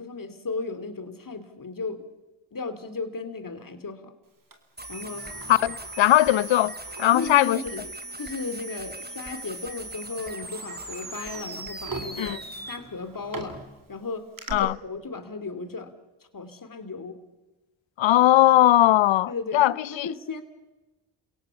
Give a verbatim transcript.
上面搜有那种菜谱，你就料汁就跟那个来就好。然后好，然后怎么做？然后下一步是就是这个虾解冻了之后，你就把头掰了，然后把那个虾壳包了，然后头就把它留着炒虾油。哦，对对对，要必须先